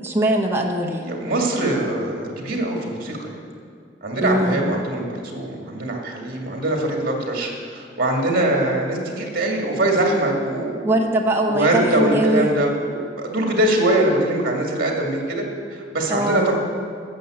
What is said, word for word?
اشمعنى بقى نوري؟ يعني مصر كبيرة أوي في الموسيقى يعني، عندنا عبد إمم. الوهاب وعندنا أم كلثوم وعندنا عبد الحليم وعندنا فريد الأطرش وعندنا ناس كتير تاني وفايز أحمد و وردة بقى وميادة ووردة والكلام الحناوي. ده، دول جداد شوية لو باكلمِك عن الناس اللي أقدم من كده، بس عندنا آه. طبعًا.